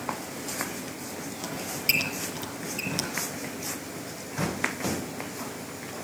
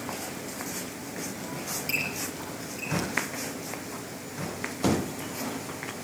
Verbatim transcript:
(no speech)